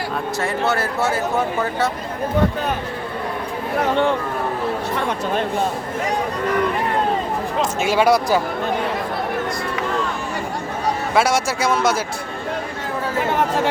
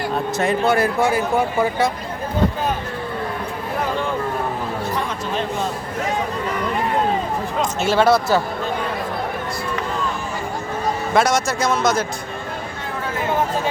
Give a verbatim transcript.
আচ্ছা, এরপর এরপর এরপর পরেরটা এগুলো বেটা বাচ্চা। বেটা বাচ্চার কেমন বাজেট?